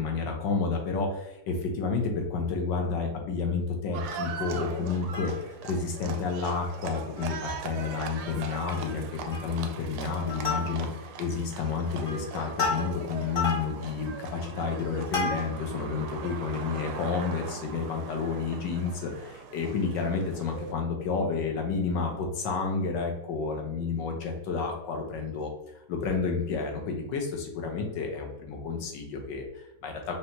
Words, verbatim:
in maniera comoda, però effettivamente per quanto riguarda abbigliamento tecnico o comunque resistente all'acqua, quindi partendo da impermeabili, anche pantaloni impermeabili, immagino esistano anche delle scarpe comunque con un minimo di capacità idrorepellente. Sono venuto qui con le mie Converse, i miei pantaloni, i jeans, e quindi chiaramente insomma anche quando piove la minima pozzanghera, ecco, il minimo oggetto d'acqua lo prendo, lo prendo in pieno. Quindi questo sicuramente è un primo consiglio che, ma in realtà